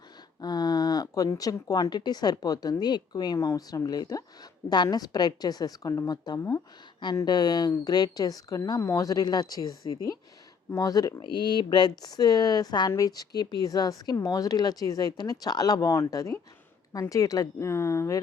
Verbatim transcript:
కొంచెం క్వాంటిటీ సరిపోతుంది, ఎక్కువ ఏం అవసరం లేదు. దాన్ని స్ప్రెడ్ చేసేసుకోండి మొత్తము. అండ్ గ్రేట్ చేసుకున్న మోజరెల్లా చీజ్, ఇది మోజరి ఈ బ్రెడ్స్ శాండ్విచ్కి పిజ్జాస్కి మోజరెల్లా చీజ్ అయితేనే చాలా బాగుంటుంది. మంచిగా ఇట్లా